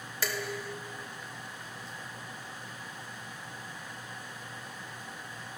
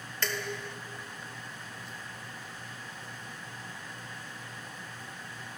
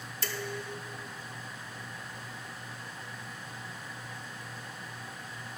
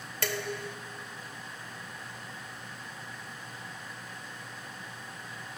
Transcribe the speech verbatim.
(no speech)